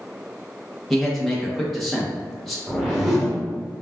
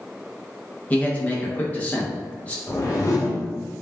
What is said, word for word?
He had to make a quick descent.